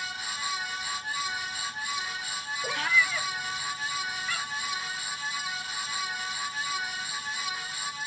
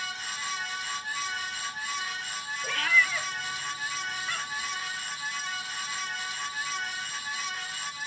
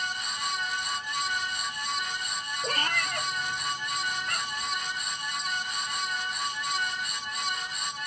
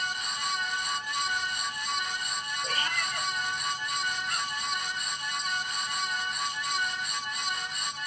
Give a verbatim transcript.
(no speech)